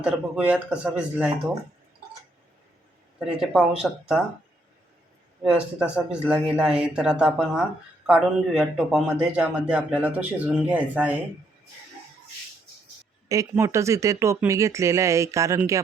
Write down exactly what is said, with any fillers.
तर बघूयात कसा भिजलाय तो. तर इथे पाहू शकता व्यवस्थित असा भिजला गेला आहे. तर आता आपण हा काढून घेऊयात टोपामध्ये, ज्यामध्ये आपल्याला तो शिजवून घ्यायचा आहे. एक मोठंच इथे टोप मी घेतलेलं आहे, कारण की